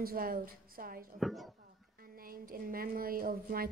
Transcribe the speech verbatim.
World size of the park and named in memory of my